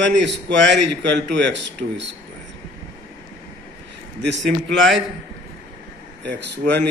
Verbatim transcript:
one square is equal to x two square. This implies x one